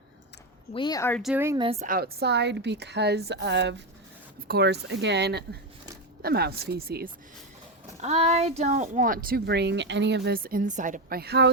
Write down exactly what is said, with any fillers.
We are doing this outside because of, of course, again, the mouse feces. I don't want to bring any of this inside of my house.